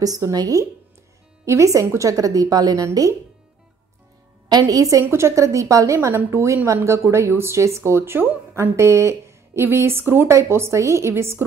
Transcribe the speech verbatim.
కనిపిస్తున్నాయి. ఇవి శంకుచక్ర దీపాలేనండి. అండ్ ఈ శంకుచక్ర దీపాలని మనం టూ ఇన్ వన్గా కూడా యూజ్ చేసుకోవచ్చు. అంటే ఇవి స్క్రూ టైప్ వస్తాయి. ఇవి స్క్రూ